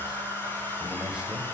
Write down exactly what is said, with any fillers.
Have a nice day.